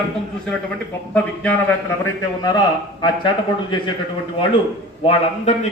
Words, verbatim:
చూసినటువంటి గొప్ప విజ్ఞానవేత్తలు ఎవరైతే ఉన్నారో ఆ చేతబడులు చేసేటటువంటి వాళ్ళు వాళ్ళందరినీ